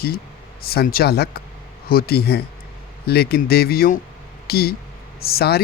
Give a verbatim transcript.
की संचालक होती हैं, लेकिन देवियों की सारी